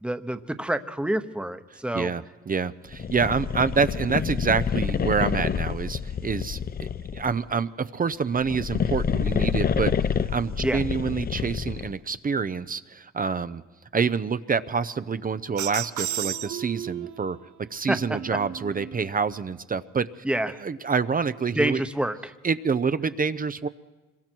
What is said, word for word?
the the the correct career for it. So Yeah, yeah, yeah. I'm, I'm that's and that's exactly where I'm at now. Is is I'm I'm of course the money is important. We need it, but I'm yeah, genuinely chasing an experience. Um, I even looked at possibly going to Alaska for like the season for like seasonal jobs where they pay housing and stuff. But yeah, uh, ironically, here we, dangerous work. it a little bit dangerous work.